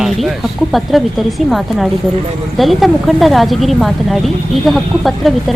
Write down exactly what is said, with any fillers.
ನೀಡಿ ಹಕ್ಕು ಪತ್ರ ವಿತರಿಸಿ ಮಾತನಾಡಿದರು. ದಲಿತ ಮುಖಂಡ ರಾಜಗಿರಿ ಮಾತನಾಡಿ, ಈಗ ಹಕ್ಕು ಪತ್ರ ವಿತರಣೆ